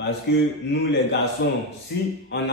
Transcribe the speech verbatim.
Parce que nous les garçons, si on a